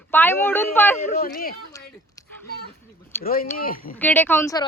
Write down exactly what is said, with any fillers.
पाय मोडून पण रोहिणी किडे खाऊन सर्व